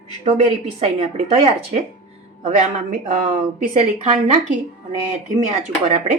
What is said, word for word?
Strawberry પીસાઈને આપણી તૈયાર છે. હવે આમાં પીસેલી ખાંડ નાખી અને ધીમી આંચ ઉપર આપણે